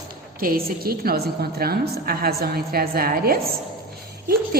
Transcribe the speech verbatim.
que é esse aqui que nós encontramos, a razão entre as áreas. E